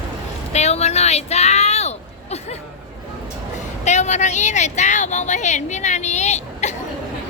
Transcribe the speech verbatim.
เตลมาหน่อยเจ้าเตลมาทางอี้หน่อยเจ้ามองไปเห็นพี่นานี้